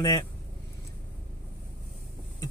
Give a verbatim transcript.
ね。